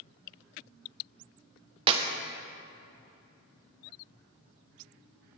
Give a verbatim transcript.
(no speech)